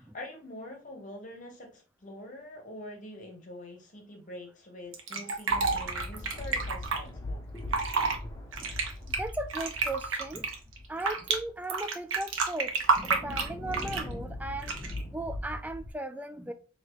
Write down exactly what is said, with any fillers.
Are you more of a wilderness explorer or do you enjoy city breaks with museum and historical sites more? That's a great question. I think I'm a bit of both, depending on my mood and who I am traveling with.